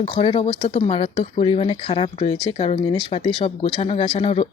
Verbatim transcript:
ঘরের অবস্থা তো মারাত্মক পরিমাণে খারাপ রয়েছে, কারণ জিনিসপাতি সব গোছানো গাছানো